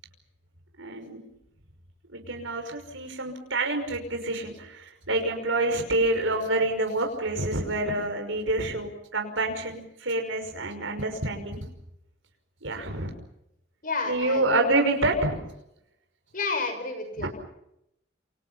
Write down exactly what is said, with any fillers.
And we can also see some talent recognition, like employees stay longer in the workplaces where uh, leaders show compassion, fairness, and understanding. Yeah. Yeah, Do I you agree. agree with that? Yeah, I agree with you.